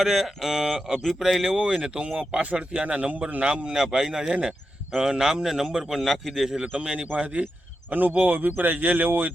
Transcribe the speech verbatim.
મારે અભિપ્રાય લેવો હોય ને તો હું પાછળથી આના નંબર નામના ભાઈના છે ને નામને નંબર પણ નાખી દઈશ, એટલે તમે એની પાસેથી અનુભવ અભિપ્રાય જે લેવો હોય